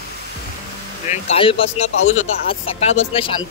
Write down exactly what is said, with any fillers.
कालपासून पाऊस होता, आज सकाळपासून शांत